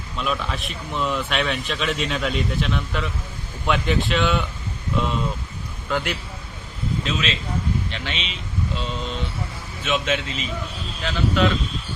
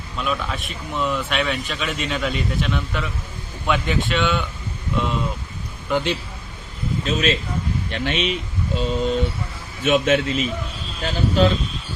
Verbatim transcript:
मला वाटतं आशिक साहेब यांच्याकडे देण्यात आली. त्याच्यानंतर उपाध्यक्ष प्रदीप देवरे यांनाही जबाबदारी दिली. त्यानंतर